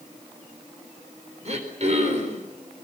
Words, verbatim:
(no speech)